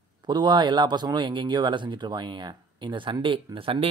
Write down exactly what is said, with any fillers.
பொதுவாக எல்லா பசங்களும் எங்கெங்கேயோ வேலை செஞ்சுட்டு இருப்பாங்க. இந்த சண்டே இந்த சண்டே